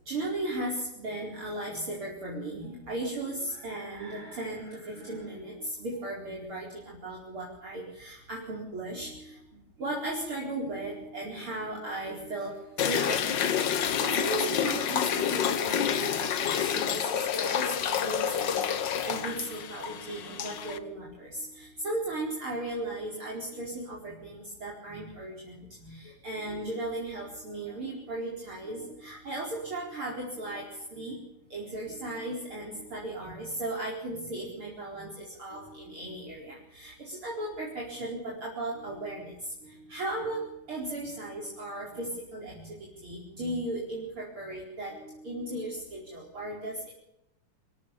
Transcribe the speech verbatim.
Journaling has been a lifesaver for me. I usually spend ten to fifteen minutes before bed writing about what I accomplish, what I struggle with, and how I felt and gives me clarity on what really matters. Sometimes I realize I'm stressing over things that aren't urgent, and journaling helps me reprioritize. I also track habits like sleep, exercise, and study hours so I can see if my balance is off in any area. It's not about perfection, but about awareness. How about exercise or physical activity? Do you incorporate that into your schedule, or does it